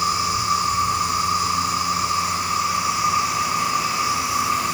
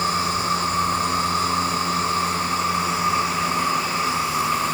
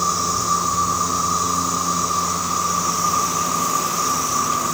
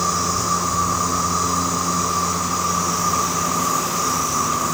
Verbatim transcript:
(no speech)